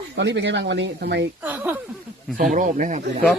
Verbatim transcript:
ตอนนี้เป็นไงบ้างวันนี้ทำไมสองรอบนะครับ